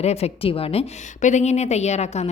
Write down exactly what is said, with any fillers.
വളരെ എഫക്റ്റീവാണ്. അപ്പോൾ ഇതെങ്ങനെ തയ്യാറാക്കാൻ